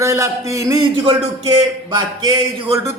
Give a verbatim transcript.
তিন is equal to কে বা K is equal to